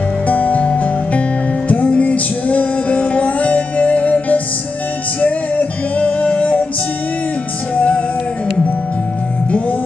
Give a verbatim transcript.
当你觉得外面的世界很精彩，我